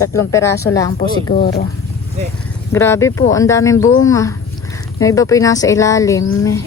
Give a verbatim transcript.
Tatlong peraso lang po siguro. Grabe po, ang daming bunga. Yung iba po yung nasa ilalim.